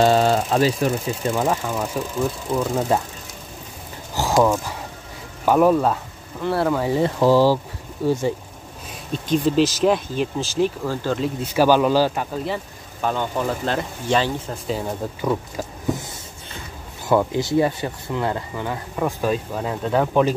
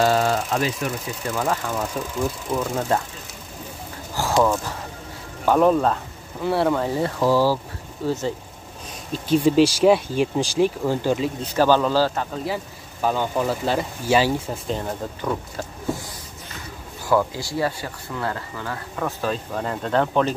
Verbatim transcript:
Avessero sistemalar, hammasi o'z o'rnida. Xo'p. Balonlar. Normalniy, xo'p, o'zi ikki yuz besh ga yetmish lik o'n to'rt lik diska balonlar taqilgan. Balon holatlari yangi sosteniyada turibdi. Xo'p, eshik aski qismlari mana prostoy variantidan poligon